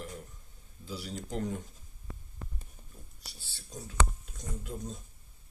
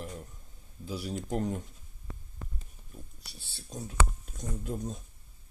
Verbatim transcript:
Даже не помню. Сейчас, секунду. Так неудобно.